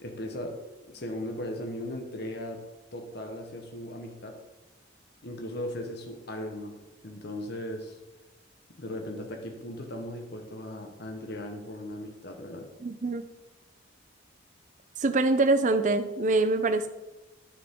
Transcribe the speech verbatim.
expresa, según me parece a mí, una entrega total hacia su amistad. Incluso le ofrece su alma. Entonces, de repente, ¿hasta qué punto estamos dispuestos a, a entregarnos por una amistad, verdad? Ujú. Súper interesante, me, me parece.